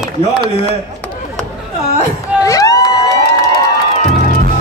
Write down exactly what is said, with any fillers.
Ja, liebe.